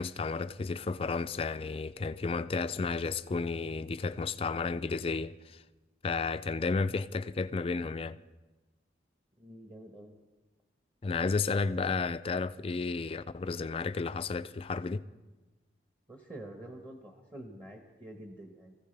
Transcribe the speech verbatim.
مستعمرات كتير في فرنسا، يعني كان في منطقة اسمها جاسكوني، دي كانت مستعمرة إنجليزية. فكان دايما في احتكاكات ما بينهم يعني. مم، جامد أوي. أنا عايز أسألك بقى، تعرف إيه أبرز المعارك اللي حصلت في الحرب دي؟ بص، هي زي ما انت قلت، هو حصل معاك كتير جدا يعني.